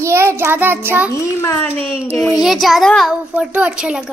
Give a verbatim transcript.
ये ज्यादा अच्छा नहीं मानेंगे, मुझे ज्यादा फोटो अच्छा लगा।